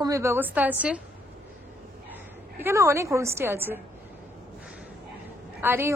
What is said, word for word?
ঘুমের ব্যবস্থা আছে, এখানে অনেক হোমস্টে আছে। আর এই